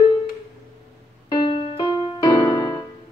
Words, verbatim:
(no speech)